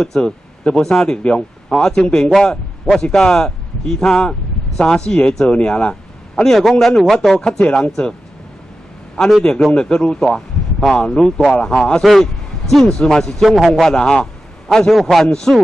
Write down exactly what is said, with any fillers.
做，就无啥力量。吼啊，争辩我我是甲其他三四个做尔啦。啊，你若讲咱有法度较侪人做，安尼力量就搁愈大，啊，愈大啦哈。啊，所以禁食嘛是种方法啦哈。啊，像反诉。